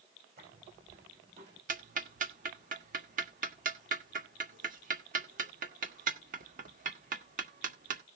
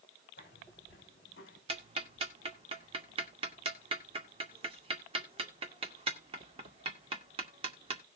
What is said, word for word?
(no speech)